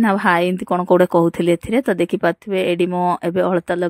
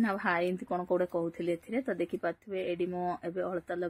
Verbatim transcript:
ना भाई एमती कौन कौटे कहूली ए तो देखिपे एडी मो एबे अलता